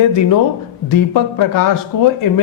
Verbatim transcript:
दिनों दीपक प्रकाश को